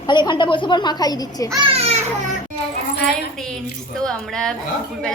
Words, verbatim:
খালি এখানটা বসে পর মা খাইয়ে দিচ্ছে। হাই ফ্রেন্ডস, তো আমরা দুপুরবেলা